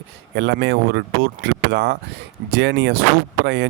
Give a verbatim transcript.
எல்லாமே ஒரு tour trip தான். ஜேர்னியை சூப்பராக